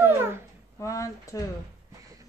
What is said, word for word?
two. One, two.